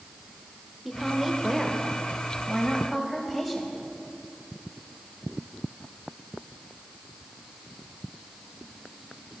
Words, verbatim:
You call me Claire. Why not call her Patient?